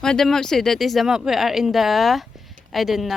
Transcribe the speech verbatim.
What the map say? That is the map we are in the, I don't know.